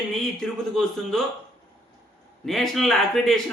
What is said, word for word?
నెయ్యి తిరుపతికి వస్తుందో నేషనల్ అక్రిడేషన్